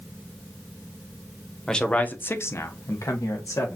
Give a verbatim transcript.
I shall rise at six now and come here at seven.